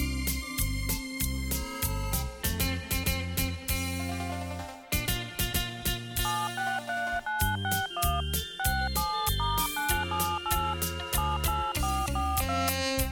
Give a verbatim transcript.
(no speech)